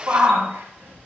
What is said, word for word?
Fuck